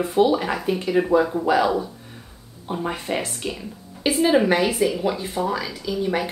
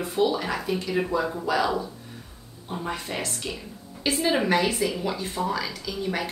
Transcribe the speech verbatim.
beautiful, and I think it'd work well on my fair skin. Isn't it amazing what you find in your makeup